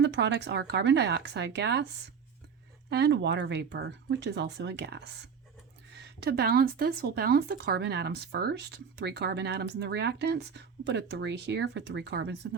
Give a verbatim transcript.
The products are carbon dioxide gas and water vapor, which is also a gas. To balance this, we'll balance the carbon atoms first. Three carbon atoms in the reactants. We'll put a three here for three carbons in the